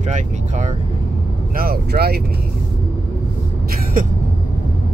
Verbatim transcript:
Drive me, car. No, drive me.